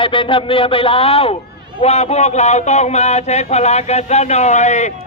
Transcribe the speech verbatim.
เป็นธรรมเนียมไปแล้วว่าพวกเราต้องมาเช็คพลังกันซะหน่อย